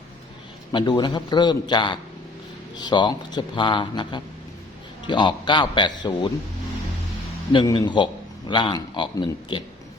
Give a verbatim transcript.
มาดูนะครับเริ่มจากสองพฤษภานะครับที่ออกเก้าแปดศูนย์ หนึ่งหนึ่งหกล่างออกหนึ่งเจ็ด